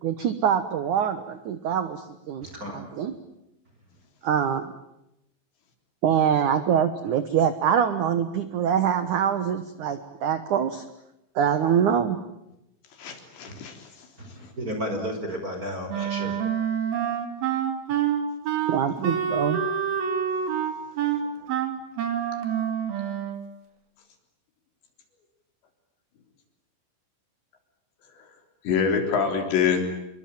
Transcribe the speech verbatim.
Kuti Pato, I think that was the thing. I think. Um, and I guess if you have, I don't know any people that have houses like that close, but I don't know. Yeah, they might have lifted it by now, I'm not sure. Yeah, I think so. Yeah, they probably did.